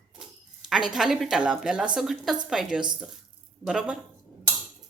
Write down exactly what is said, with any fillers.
आणि थालीपीठाला आपल्याला असं घट्टच पाहिजे असतं, बरोबर.